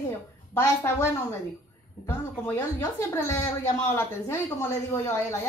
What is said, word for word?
Yo, vaya, está bueno, me dijo. Entonces, como yo, yo siempre le he llamado la atención y como le digo yo a él allá,